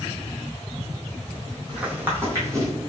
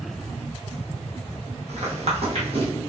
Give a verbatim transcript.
(no speech)